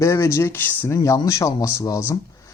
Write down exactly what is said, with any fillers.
B ve C kişisinin yanlış alması lazım.